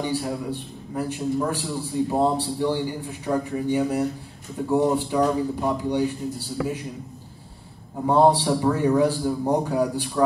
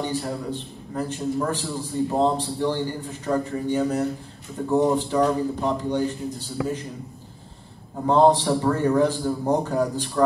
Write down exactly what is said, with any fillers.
have, as mentioned, mercilessly bombed civilian infrastructure in Yemen with the goal of starving the population into submission. Amal Sabri, a resident of Mocha, described